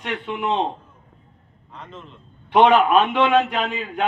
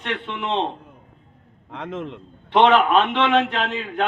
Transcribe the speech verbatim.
से सुनो, आंदोलन थोड़ा आंदोलन जानी